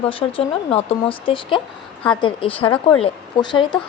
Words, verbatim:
বসার জন্য নত মস্তিষ্কে হাতের ইশারা করলে প্রসারিত